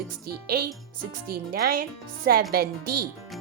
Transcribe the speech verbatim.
sixty-eight, sixty-nine, seventy.